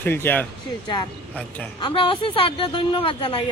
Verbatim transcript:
শিলচর শিলচর আচ্ছা আমরা ওসি স্যারকে ধন্যবাদ জানাই।